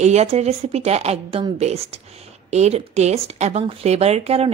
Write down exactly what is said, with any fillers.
এই আচারের রেসিপিটা একদম বেস্ট। এর টেস্ট এবং ফ্লেভারের কারণে